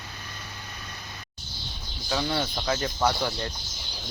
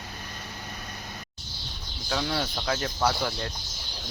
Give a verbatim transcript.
मित्रांनो सकाळचे पाच वाजले आहेत.